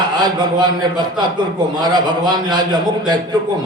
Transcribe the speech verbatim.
आज भगवान ने बस्तापुर को मारा, भगवान ने आज अमुक दैत्यों को